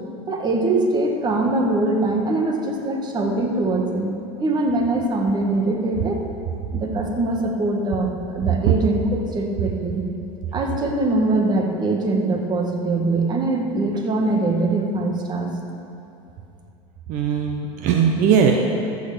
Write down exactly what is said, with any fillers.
The agent stayed calm the whole time and I was just like shouting towards him. Even when I sounded irritated, the customer support, uh, the agent fixed it quickly. I still remember that agent uh, positively and I, later on I rated it five stars. Mm, yeah,